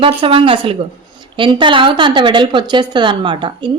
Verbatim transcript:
బర్సవంగ అసలు ఎంత లావుతో అంత వెడల్పు వచ్చేస్తుంది అనమాట.